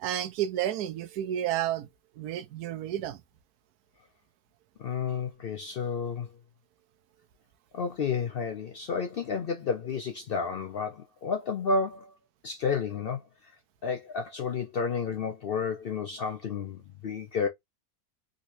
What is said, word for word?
and keep learning. You figure out read your rhythm. Mm, okay, so okay, Heidi. So I think I've got the basics down, but what about scaling? You know, like actually turning remote work, you know, something bigger.